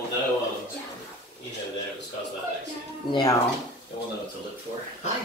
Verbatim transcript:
We'll know, um, you know, that it was caused by the vaccine. Yeah. And we'll know what to look for. Hi.